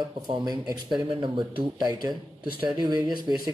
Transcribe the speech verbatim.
Performing experiment number two titled to study various basic